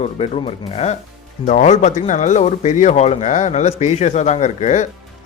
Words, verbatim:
ஒரு பெட்ரூம் இருக்குங்க. இந்த ஹால் பார்த்திங்கன்னா நல்ல ஒரு பெரிய ஹாலுங்க, நல்ல ஸ்பேஷியஸாக தாங்க இருக்குது.